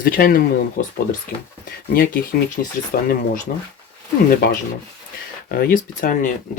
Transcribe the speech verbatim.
Звичайним милом господарським. Ніякі хімічні средства не можна, ну, не бажано. Є спеціальні